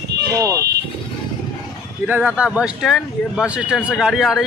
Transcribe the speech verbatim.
और इधर जाता है बस स्टैंड। ये बस स्टैंड से गाड़ी आ रही है।